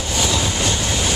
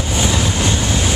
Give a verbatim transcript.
(no speech)